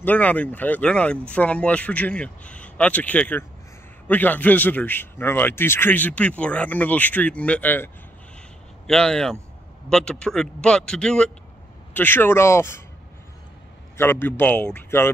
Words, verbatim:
They're not even, they're not even from West Virginia. That's a kicker. We got visitors. And they're like, these crazy people are out in the middle of the street. And, uh, yeah, I am. But to, but to do it, to show it off, got to be bold. Got to